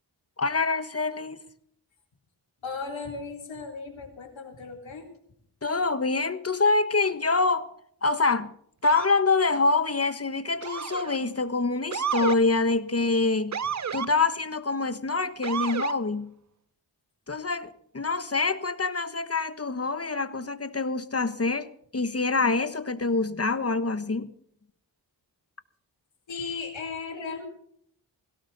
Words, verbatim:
Hola, Aracelis. Hola Luisa, dime, cuéntame qué es lo que es. ¿Todo bien? Tú sabes que yo, o sea, estaba hablando de hobby y eso y vi que tú subiste como una historia de que tú estabas haciendo como snorkeling de hobby. Entonces, no sé, cuéntame acerca de tu hobby, de la cosa que te gusta hacer y si era eso que te gustaba o algo así. Sí, eh, real-